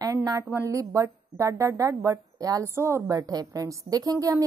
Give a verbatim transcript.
And not only but dot dot dot but also और but है friends. देखेंगे हम